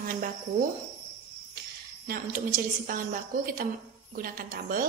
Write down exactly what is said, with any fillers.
simpangan baku. Nah, untuk mencari simpangan baku kita gunakan tabel.